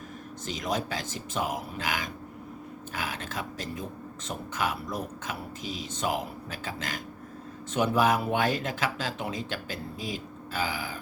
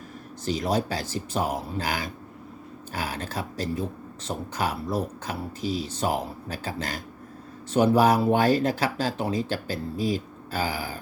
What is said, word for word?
สี่ร้อยแปดสิบสองนะอ่านะครับเป็นยุคสงครามโลกครั้งที่สองนะครับนะส่วนวางไว้นะครับนะตรงนี้จะเป็นมีดอ่า